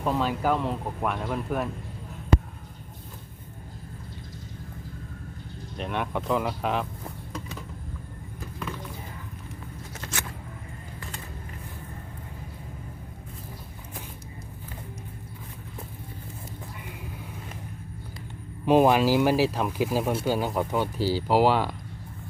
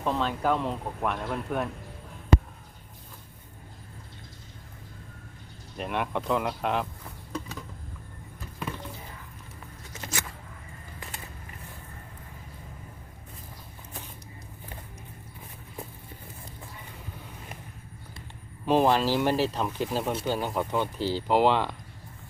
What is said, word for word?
ประมาณเก้าโมงกว่าๆแล้วเพื่อนๆเดี๋ยวนะขอโทษนะครับเมื่อวานนี้ไม่ได้ทำคลิปนะเพื่อนๆต้องขอโทษทีเพราะว่า